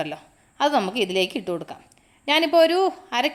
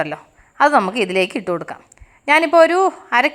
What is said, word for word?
അത് നമുക്ക് ഇതിലേക്ക് ഇട്ട് കൊടുക്കാം. ഞാനിപ്പോൾ ഒരു അര